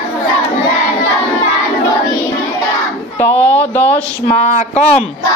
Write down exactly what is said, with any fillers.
Todosmakam.